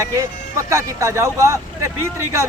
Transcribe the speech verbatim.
ਕੇ ਪੱਕਾ ਕੀਤਾ ਜਾਊਗਾ ਤੇ ਵੀਹ ਤਰੀਕ